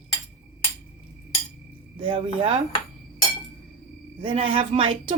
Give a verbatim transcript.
There we are. Then I have my tomato.